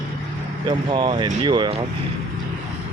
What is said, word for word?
ยังพอเห็นอยู่นะครับ